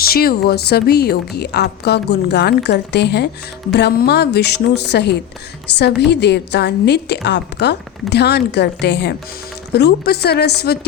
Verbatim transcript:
शिव व सभी योगी आपका गुणगान करते हैं। ब्रह्मा विष्णु सहित सभी देवता नित्य आपका ध्यान करते हैं। रूप सरस्वती